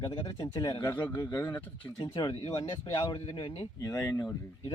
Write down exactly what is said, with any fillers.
ಗದಗತ್ರ ಚಿಂಚಲೆ ಗದಗ ಗದಗ ಚಿಂಚೆ ಹೊಡೆದು ಇದು ಒಂದೇ ಸ್ಪ್ರೇ ಯಾವ ಹೊಡೆದಿದ್ದೆ ನೀವು ಎಣ್ಣೆ ಇದ ಎಣ್ಣೆ ಹೊಡೆದಿದ್ವಿ.